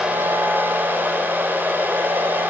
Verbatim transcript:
(no speech)